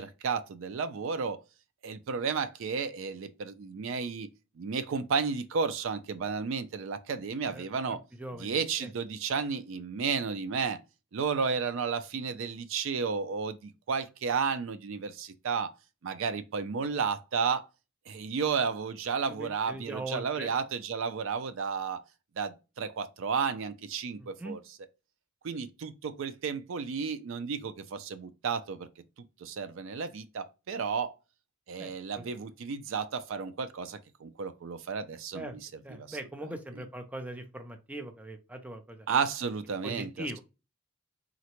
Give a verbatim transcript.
mercato del lavoro e il problema è che, ehm, le per i miei i miei compagni di corso, anche banalmente dell'accademia, Certo, erano avevano più giovani di dieci, te. dodici anni in meno di me. Loro erano alla fine del liceo o di qualche anno di università, magari poi mollata, e io avevo già Eri lavora eri mi già ero già oltre. laureato e già lavoravo da da tre, quattro anni, anche cinque Mh-mh. forse. Quindi tutto quel tempo lì, non dico che fosse buttato perché tutto serve nella vita, però, Beh, ehm, qualche l'avevo utilizzato a fare un qualcosa che con quello che volevo fare adesso non mi Certo, cer serviva beh, comunque è sempre assolutamente. qualcosa di formativo che avevi fatto, qualcosa di Assolutamente, ass positivo.